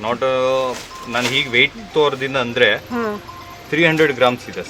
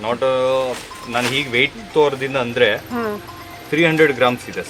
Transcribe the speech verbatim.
not ನಾನು ಹೀಗೆ weight ತೋರದಿಂದ ಅಂದರೆ ತ್ರೀ ಹಂಡ್ರೆಡ್ ಗ್ರಾಮ್ಸ್ ಇದೆ